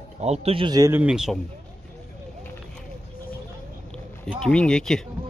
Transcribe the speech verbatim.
алты жүз элүү миң сом. эки миң эки.